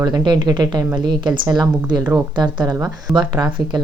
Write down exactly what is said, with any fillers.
ಏಳು ಗಂಟೆ ಎಂಟು ಗಂಟೆ ಟೈಮಲ್ಲಿ ಕೆಲಸ ಎಲ್ಲ ಮುಗ್ದು ಎಲ್ಲರೂ ಹೋಗ್ತಾ ಇರ್ತಾರಲ್ವ, ತುಂಬ ಟ್ರಾಫಿಕ್ ಎಲ್ಲ